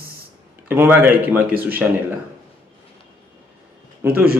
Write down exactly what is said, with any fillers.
Et bon bagage qui manque sur Chanel là. On toujours